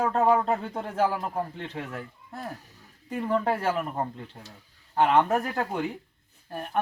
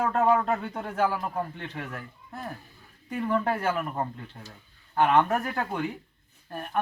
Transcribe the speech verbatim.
এগারোটা বারোটার ভিতরে জ্বালানো কমপ্লিট হয়ে যায়, হ্যাঁ, তিন ঘন্টায় জ্বালানো কমপ্লিট হয়ে যায়। আর আমরা যেটা করি